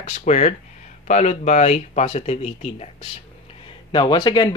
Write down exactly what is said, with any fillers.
x squared followed by positive eighteen x. Now, once again,